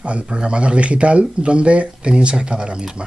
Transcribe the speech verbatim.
al programador digital donde tenía insertada la misma.